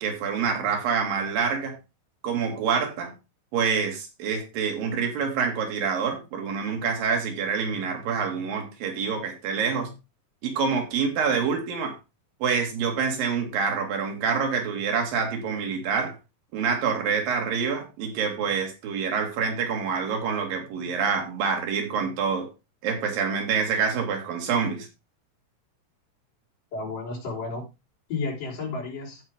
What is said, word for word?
que fuera una ráfaga más larga. Como cuarta, pues este, un rifle francotirador, porque uno nunca sabe si quiere eliminar pues algún objetivo que esté lejos. Y como quinta de última, pues yo pensé en un carro, pero un carro que tuviera, o sea, tipo militar, una torreta arriba y que pues tuviera al frente como algo con lo que pudiera barrir con todo, especialmente en ese caso pues con zombies. Está bueno, está bueno. ¿Y a quién salvarías?